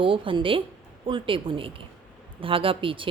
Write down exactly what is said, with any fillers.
दो फंदे उल्टे बुनेंगे, धागा पीछे